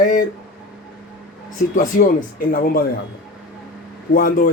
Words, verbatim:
situaciones en la bomba de agua. Cuando